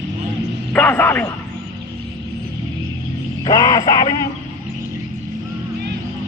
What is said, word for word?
Kasali. Kasali.